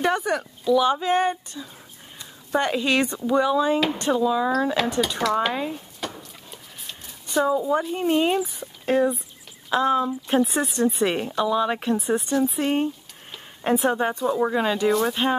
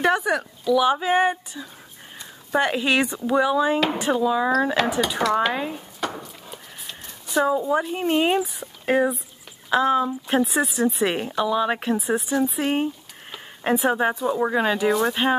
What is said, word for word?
Doesn't love it, but he's willing to learn and to try. So what he needs is um, consistency, a lot of consistency. And so that's what we're going to do with him.